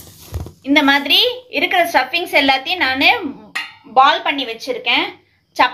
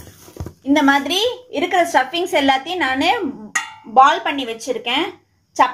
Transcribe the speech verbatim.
இந்த மாதிரி இருக்கிற ஸ்டஃபிங்ஸ் எல்லாத்தையும் நான் பால் பண்ணி வச்சிருக்கேன்.